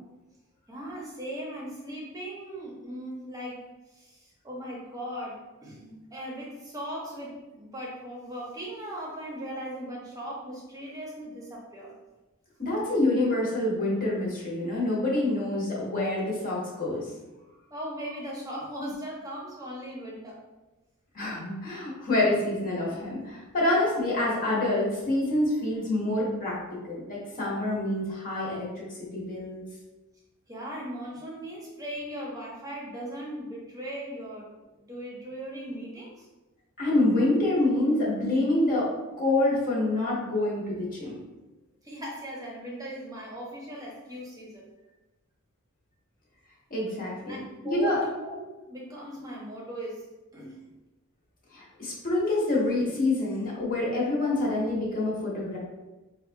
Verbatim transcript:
Yeah, same. And sleeping, mm, like, oh my god, uh, with socks, with but walking up and realizing one sock mysteriously disappeared. That's a universal winter mystery, you know. Nobody knows where the socks goes. Oh, maybe the sock monster comes only in winter. Very seasonal of him. But honestly, as adults, seasons feels more practical. Like summer means high electricity bills. Yeah, and monsoon means praying your Wi-Fi doesn't betray your du- during meetings. And winter means blaming the cold for not going to the gym. Yes, yes, and winter is my official excuse season. And Exactly. You know, cold becomes my motto is spring is the re- season where everyone suddenly become a photographer.